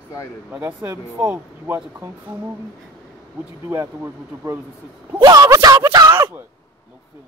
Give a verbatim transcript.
Excited. Like I said before, you watch a kung fu movie, what you do afterwards with your brothers and sisters? Whoa, what's up, what's up? What? No feeling.